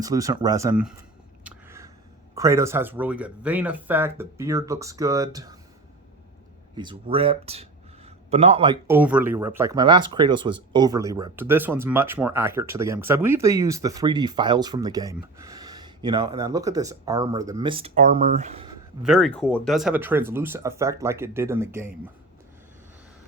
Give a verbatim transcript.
translucent resin. Kratos has really good vein effect. The beard looks good. He's ripped, but not like overly ripped. Like my last Kratos was overly ripped. This one's much more accurate to the game because I believe they used the three D files from the game. You know, and then look at this armor, the mist armor. Very cool. It does have a translucent effect like it did in the game.